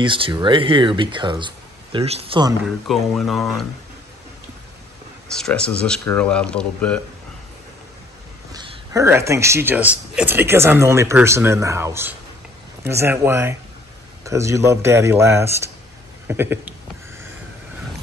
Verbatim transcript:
these two right here because there's thunder going on. Stresses this girl out a little bit. Her, I think she just, it's because I'm the only person in the house. Is that why? Because you love daddy last?